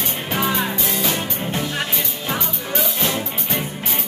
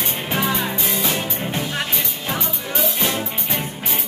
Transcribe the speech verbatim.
(no speech)